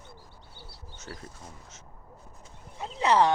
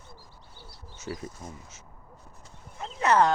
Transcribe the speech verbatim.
See if it comes. Hello.